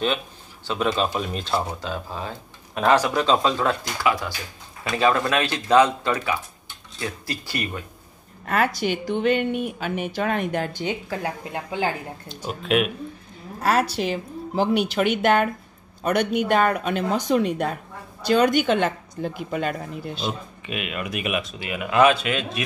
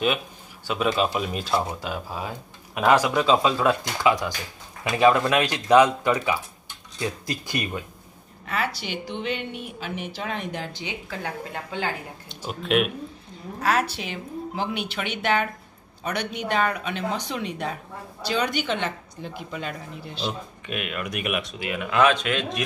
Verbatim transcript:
से सब्र का फल मीठा होता है भाई। અને આ સબ્ર કા ફલ થોડા તીખા થશે કારણ કે આપણે બનાવી છે દાલ તડકા કે તીખી હોય। આ છે તુવેરની અને ચણાની દાળ જે એક કલાક પહેલા પલાળી રાખેલ છે। ઓકે આ છે મગની છડી દાળ, અડદની દાળ અને મસૂરની દાળ જે અડધી કલાક લગી પલાળવાની રહેશે। ઓકે અડધી કલાક સુધી। અને આ છે